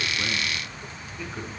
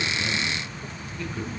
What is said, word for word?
It could